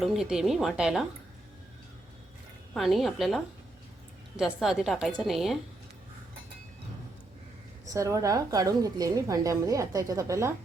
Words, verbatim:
काढून घेते मी वाटायला. पाणी आपल्याला जास्त आधी टाकायचं नाही आहे. सर्व डाळ काढून घेतली मी भांड्यामध्ये. आता याच्यात आपल्याला